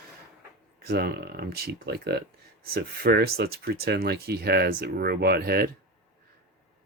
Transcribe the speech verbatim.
because I'm, I'm cheap like that. So first, let's pretend like he has a robot head.